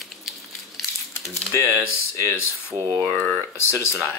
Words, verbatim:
This is for a citizen I